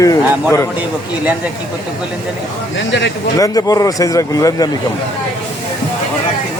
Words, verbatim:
হ্যাঁ মোটামুটি কি লেন্সে কি করতে কইলেন জানি লেন্সটা একটু বড় লেন্সে বড় সাইজ রাখবেন লেন্সে আমি কম